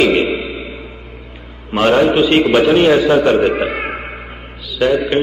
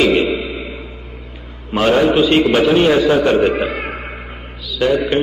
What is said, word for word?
महाराज तुसी एक वचन ही ऐसा कर दिता, शायद